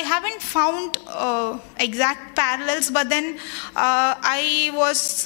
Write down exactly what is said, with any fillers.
I haven't found uh, exact parallels, but then uh, I was